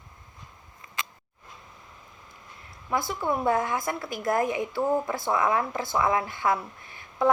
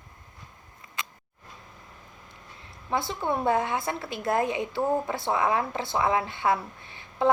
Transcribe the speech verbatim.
Masuk ke pembahasan ketiga, yaitu persoalan-persoalan H A M.